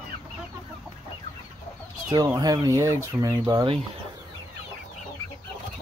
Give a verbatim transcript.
Still don't have any eggs from anybody.